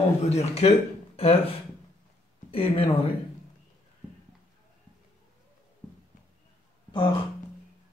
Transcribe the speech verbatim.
On peut dire que F est minoré par